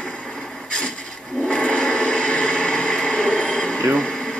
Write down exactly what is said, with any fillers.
Viu?